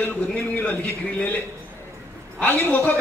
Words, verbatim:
Angin